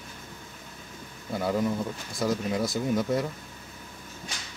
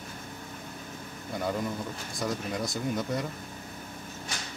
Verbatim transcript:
Bueno, ahora nos va a pasar de primera a segunda, pero